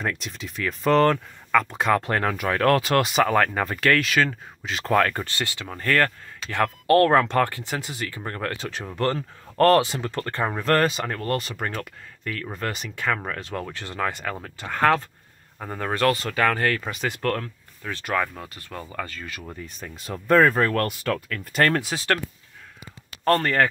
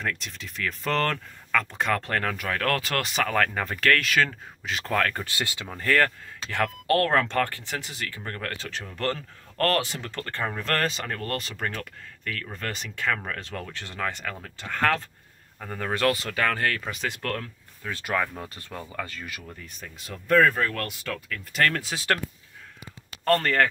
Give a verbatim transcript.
connectivity for your phone, Apple CarPlay and Android Auto, satellite navigation, which is quite a good system on here. You have all-round parking sensors that you can bring up at a touch of a button, or simply put the car in reverse and it will also bring up the reversing camera as well, which is a nice element to have. And then there is also down here, you press this button, there is drive mode as well, as usual with these things. So very, very well stocked infotainment system. On the air